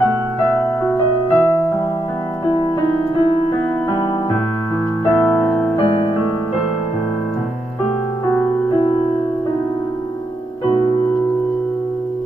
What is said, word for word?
(no speech)